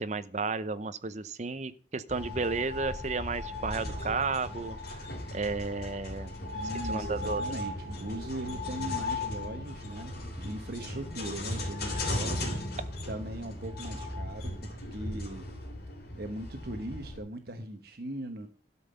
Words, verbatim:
ter mais bares, algumas coisas assim. E questão de beleza seria mais tipo Arraial do Cabo, é... esqueci o nome das outras. Búzios ele tem mais lojas, né, de infraestrutura, né? Também é um pouco mais caro, porque é muito turista, muito argentino.